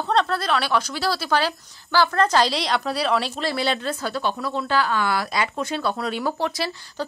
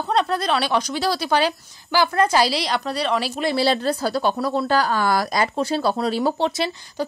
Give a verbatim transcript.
তখন আপনাদের অনেক অসুবিধা হতে পারে, বা আপনারা চাইলেই আপনাদের অনেকগুলো ইমেল অ্যাড্রেস হয়তো কখনো কোনটা অ্যাড করছেন, কখনো রিমুভ করছেন, তো